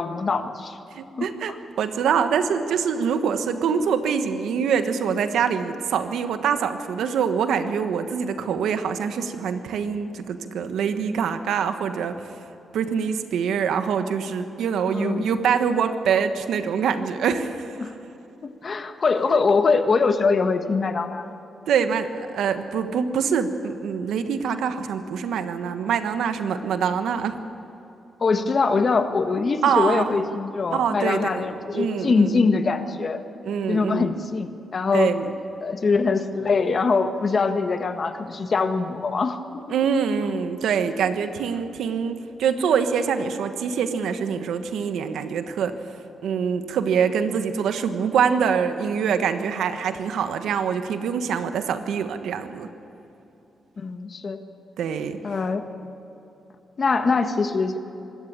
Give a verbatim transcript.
舞蹈的时候。我知道，但是就是如果是工作背景音乐，就是我在家里扫地或大扫除的时候，我感觉我自己的口味好像是喜欢听这个这个 Lady Gaga 或者 Britney Spears， 然后就是 you know you you better work bitch 那种感觉。会会我会我有时候也会听麦当娜。对麦呃不不不是嗯 Lady Gaga 好像不是麦当娜，麦当娜是麦麦当娜。我知道，我知道，我我的意思是我也会听这种麦当娜那种就是静静的感觉，嗯，那种都很静，然后呃就是很 slay， 然后不知道自己在干嘛，可能是家务女王。嗯，对，感觉听听就做一些像你说机械性的事情的时候听一点，感觉特嗯特别跟自己做的事无关的音乐，感觉还还挺好的，这样我就可以不用想我在扫地了，这样子。嗯，是。对。呃，那那其实。